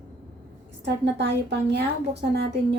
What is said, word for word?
Start na tayo, Pangyaw. Buksan natin yung